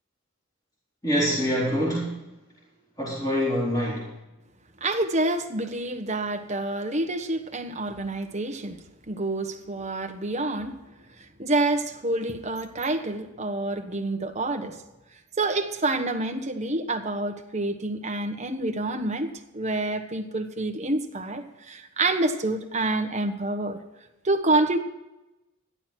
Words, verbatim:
Yes, we are good. What's going on your mind? I just believe that uh, leadership in organizations goes far beyond just holding a title or giving the orders. So it's fundamentally about creating an environment where people feel inspired, understood, and empowered to contribute